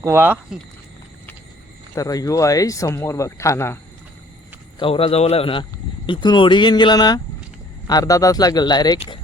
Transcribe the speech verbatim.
वा तर यो आहे समोर बघ ठाणा कवरा जवळ आहे ना. इथून ओढी घेऊन गेला ना अर्धा तास लागेल डायरेक्ट.